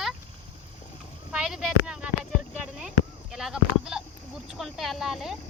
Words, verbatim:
పైన తెచ్చినాం కదా చెరుకు గడిని ఇలాగ బురదలో గుర్చుకుంటూ వెళ్ళాలి.